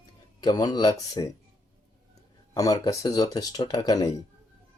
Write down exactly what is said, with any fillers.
কেমন লাগছে? আমার কাছে যথেষ্ট টাকা নেই।